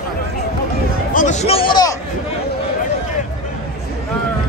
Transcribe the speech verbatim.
Uncle Snoop, what up?